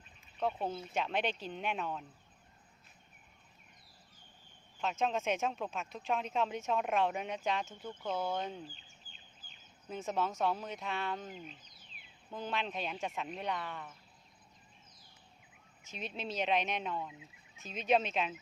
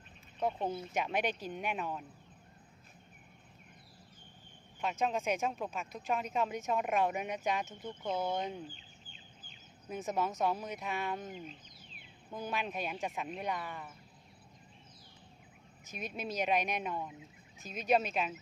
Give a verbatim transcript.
ก็คงจะไม่ได้กินแน่นอนฝากช่องเกษตรช่องปลูกผักทุกช่องที่เข้ามาที่ช่องเราด้วยนะจ๊ะทุกๆคนหนึ่งสมองสองมือทำมุ่งมั่นขยันจัดสรรเวลาชีวิตไม่มีอะไรแน่นอนชีวิตย่อมมีการ